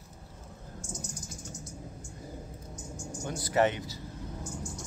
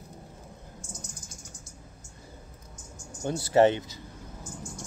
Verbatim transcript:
unscathed.